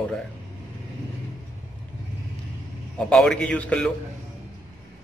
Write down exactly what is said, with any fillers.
हो रहा है और पावर की यूज कर लो।